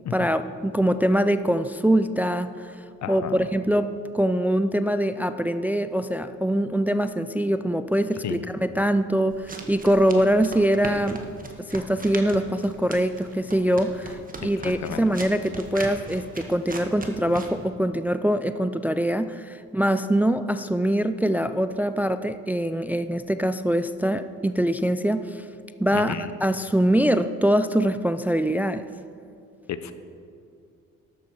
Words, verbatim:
para como tema de consulta o, por Ajá. ejemplo, con un tema de aprender, o sea, un, un tema sencillo como puedes Sí. explicarme tanto y corroborar si era, si está siguiendo los pasos correctos, qué sé yo, y de esa Exactamente. manera que tú puedas este, continuar con tu trabajo o continuar con, eh, con tu tarea, más no asumir que la otra parte, en, en este caso esta inteligencia, va Ujú. a asumir todas tus responsabilidades. It's